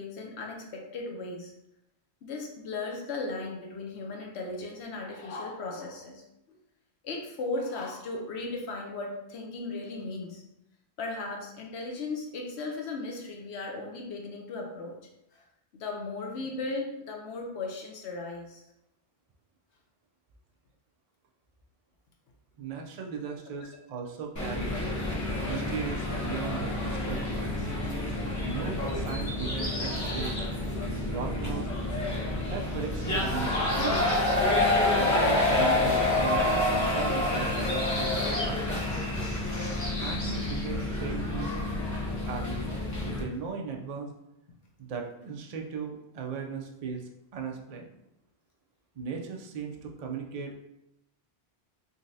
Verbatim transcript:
in unexpected ways. This blurs the line between human intelligence and artificial processes. It forces us to redefine what thinking really means. Perhaps intelligence itself is a mystery we are only beginning to approach. The more we build, the more questions arise. Natural disasters also carry mysterious beyond explanations. No sign given earthquake, volcanoes, earthquakes seem unexpected, unpredictable, and unexplainable. And create painfully happy. They know in advance that instinctive awareness feels unexplained. Nature seems to communicate